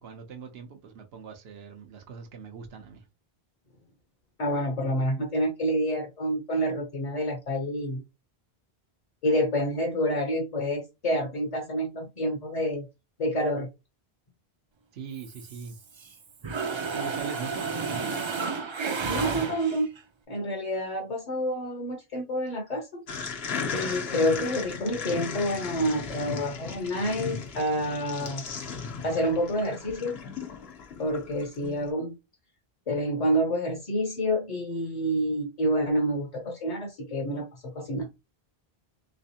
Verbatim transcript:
cuando tengo tiempo, pues me pongo a hacer las cosas que me gustan a mí. Ah, bueno, por lo menos no tienes que lidiar con, con la rutina de la calle y, y dependes de tu horario y puedes quedarte en casa en estos tiempos de, de calor. Sí, sí, sí. ¿Tú sales mucho? No, no, no. En realidad he pasado mucho tiempo en la casa y creo que dedico mi tiempo, bueno, a trabajar online, a hacer un poco de ejercicio, porque sí hago de vez en cuando hago ejercicio y, y bueno, me gusta cocinar, así que me la paso cocinando.